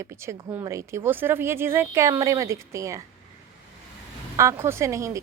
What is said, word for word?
पीछे घूम रही थी। वो सिर्फ ये चीज़ें कैमरे में दिखती हैं, आँखों से नहीं दिखती।